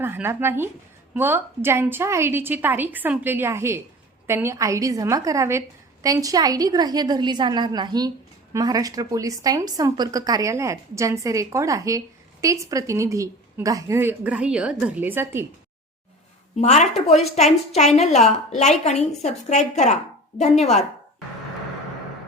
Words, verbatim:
राहणार नाही व ज्यांच्या आय डीची तारीख संपलेली आहे त्यांनी आय डी जमा करावेत, त्यांची आय डी ग्राह्य धरली जाणार नाही. महाराष्ट्र पोलीस टाइम्स संपर्क कार्यालयात ज्यांचे रेकॉर्ड आहे तेच प्रतिनिधी ग्राह्य धरले जातील. महाराष्ट्र पोलीस टाइम्स चॅनलला लाईक आणि सबस्क्राईब करा. धन्यवाद.